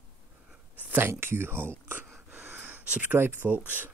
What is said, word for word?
Thank you, Hulk. Subscribe, folks.